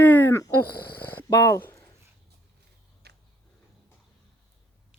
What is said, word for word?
Hmm, oh bal.